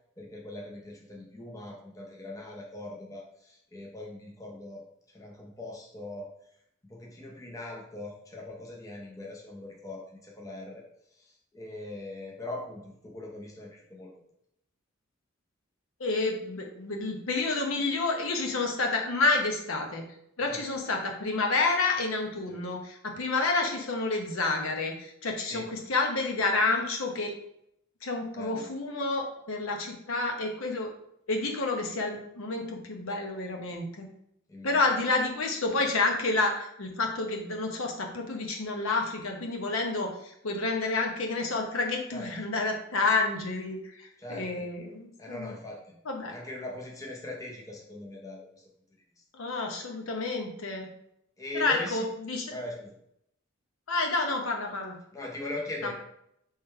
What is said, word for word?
perché quella che mi è piaciuta di più, ma appunto anche Granada, Cordoba, e poi mi ricordo c'era anche un posto un pochettino più in alto, c'era qualcosa di Hemingway, adesso non me lo ricordo, inizia con la R, e- però appunto tutto quello che ho visto mi è piaciuto molto. E b- b- il periodo migliore, io ci sono stata mai d'estate, però ci sono stata a primavera e in autunno. A primavera ci sono le zagare, cioè ci sono Sì, questi alberi d'arancio che c'è un bello. profumo per la città e quello, e dicono che sia il momento più bello veramente. Però al di Immagino. là di questo poi c'è anche la- il fatto che, non so, sta proprio vicino all'Africa, quindi volendo puoi prendere anche, che ne so, il traghetto per Certo, andare a Tangeri. certo. E, Eh no, no, insomma, infatti, è vabbè, anche in una posizione strategica secondo me da, da questo punto di vista. ah, assolutamente. E Però ecco, dovessi... dice... Vai, vai, scusa. Vai, no, no, parla, parla. No, ti volevo Stavo- chiedere,